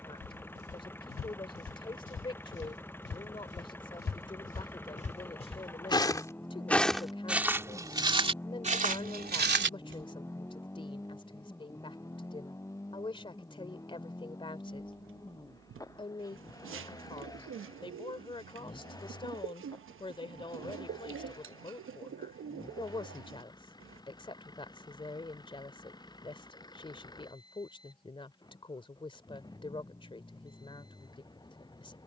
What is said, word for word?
But a people that has tasted victory will not let itself be driven back again within its former limits, too much to account for. And then Siobhan went back, muttering something to the Dean as to his being back to dinner. I wish I could tell you everything about it. Only I can't. They bore her across to the stone, where they had already placed a little boat for her. Nor was he jealous, except with that Caesarean jealousy, lest she should be unfortunate enough to cause a whisper derogatory to his marital dignity.